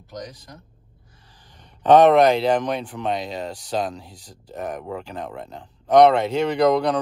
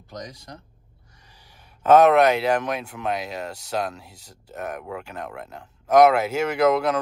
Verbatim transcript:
place, huh? All right, I'm waiting for my uh, son. He's uh, working out right now. All right, here we go. We're going to